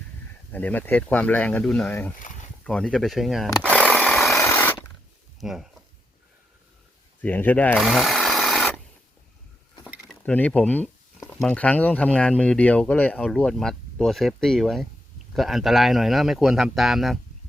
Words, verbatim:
เดี๋ยวมาเทสความแรงกันดูหน่อยก่อนที่จะไปใช้งานเสียงใช้ได้นะครับตัวนี้ผมบางครั้งต้องทำงานมือเดียวก็เลยเอาลวดมัดตัวเซฟตี้ไว้ก็อันตรายหน่อยนะไม่ควรทำตามนะ